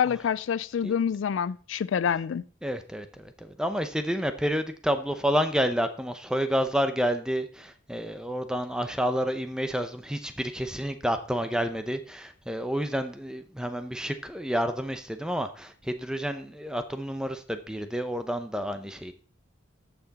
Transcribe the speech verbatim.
karşılaştırdığımız zaman şüphelendin. Evet, evet, evet, evet. Ama işte dedim ya, periyodik tablo falan geldi aklıma. Soygazlar geldi. Ee, oradan aşağılara inmeye çalıştım. Hiçbiri kesinlikle aklıma gelmedi. Ee, o yüzden e, hemen bir şık yardımı istedim ama hidrojen e, atom numarası da birdi. Oradan da aynı şey